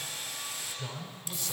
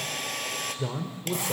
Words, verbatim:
John, what's up?